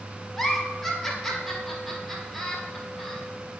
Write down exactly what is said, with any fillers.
(no speech)